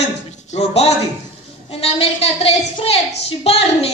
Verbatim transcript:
Your body. În America trăiesc Fred și Barney.